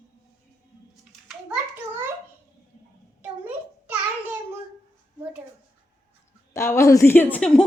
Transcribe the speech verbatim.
towel দিয়েছে